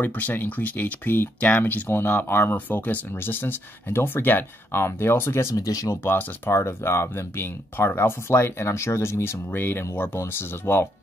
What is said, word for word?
forty percent increased H P, damage is going up, armor, focus, and resistance. And don't forget, um, they also get some additional buffs as part of uh, them being part of Alpha Flight, and I'm sure there's going to be some raid and war bonuses as well.